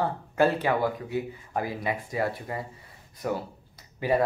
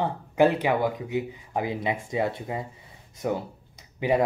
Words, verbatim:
हाँ कल क्या हुआ, क्योंकि अभी नेक्स्ट डे आ चुका है। सो so, मेरा